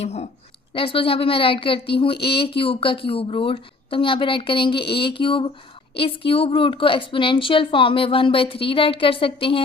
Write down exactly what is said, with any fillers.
हो। Let's suppose यहाँ पे मैं राइट करती हूँ ए क्यूब का क्यूब रूट, तो हम यहाँ पे राइट करेंगे ए क्यूब। इस क्यूब रूट को एक्सपोनेंशियल फॉर्म में वन बाई थ्री राइट कर सकते हैं।